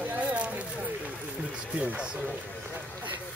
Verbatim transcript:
Good experience.